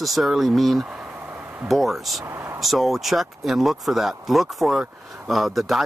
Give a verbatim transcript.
necessarily mean bores. So check and look for that. Look for uh, the